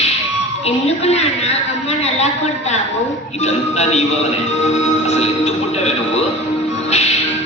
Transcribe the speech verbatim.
ఎందుకు నాన్న అమ్మని అలా కొడతావు? ఇదంతా నీ వల్లనే. అసలు ఎందుకు పుట్టావే నువ్వు?